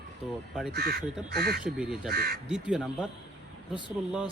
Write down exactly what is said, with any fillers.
তো বাড়ি থেকে শয়তান অবশ্যই বেরিয়ে যাবে। দ্বিতীয় নাম্বার, রাসূলুল্লাহ